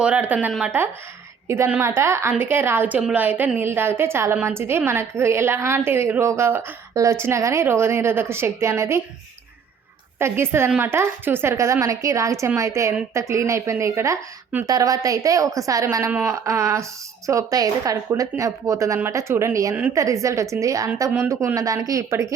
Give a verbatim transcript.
పోరాడుతుంది అనమాట. ఇదన్నమాట. అందుకే రాగి చెంబులో అయితే నీళ్ళు తాగితే చాలా మంచిది. మనకు ఎలాంటి రోగాలు వచ్చినా కానీ రోగనిరోధక శక్తి అనేది తగ్గిస్తుంది అనమాట. చూసారు కదా మనకి రాగి చెంబు అయితే ఎంత క్లీన్ అయిపోయింది ఇక్కడ. తర్వాత అయితే ఒకసారి మనము సోప్తో అయితే కడుక్కుంటే పోతుంది అనమాట. చూడండి ఎంత రిజల్ట్ వచ్చింది. అంతకు ముందుకు ఉన్న దానికి ఇప్పటికీ